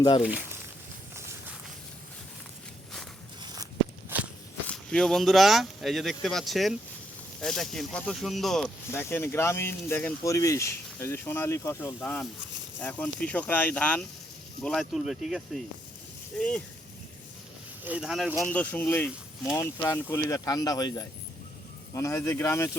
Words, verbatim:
দারুণ। প্রিয় বন্ধুরা, এই যে দেখতে পাচ্ছেন, এই দেখেন কত সুন্দর, দেখেন গ্রামীণ, দেখেন পরিবেশ। এই যে সোনালী ফসল ধান, এখন কৃষকরাই ধান গোলায় তুলবে, ঠিক আছে। এই এই ধানের গন্ধ শুনলেই মন প্রাণ কলিজা ঠান্ডা হয়ে যায়, মনে হয় যে গ্রামে